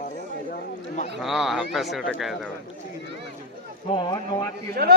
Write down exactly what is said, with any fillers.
हाँ आपस में टकाया था।